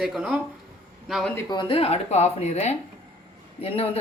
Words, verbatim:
சேர்க்கணும். நான் வந்து இப்போ வந்து அடுப்பை ஆஃப் பண்ணிடுறேன். எண்ணெய் வந்து